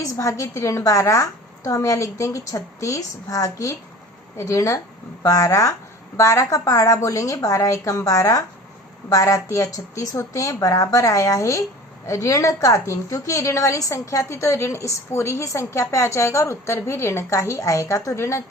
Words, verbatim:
छत्तीस भागित ऋण बारह, तो हम यहाँ लिख देंगे छत्तीस भागित ऋण बारह। बारह का पहाड़ा बोलेंगे, बारह एकम बारह, बारह तिया छत्तीस होते हैं, बराबर आया है ऋण का तीन। क्योंकि ऋण वाली संख्या थी तो ऋण इस पूरी ही संख्या पे आ जाएगा और उत्तर भी ऋण का ही आएगा, तो ऋण